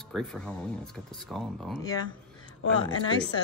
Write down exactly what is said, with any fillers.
It's great for Halloween. It's got the skull and bone. Yeah. Well, I and I said